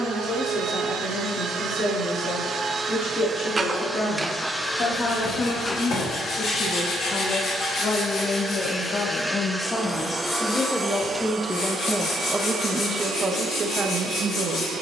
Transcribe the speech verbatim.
resources are at the names and services which get short of ground, but how the community situated under while we remain here in the garden and in the sunrise, to give us the opportunity once more of looking into your closet to family indoors.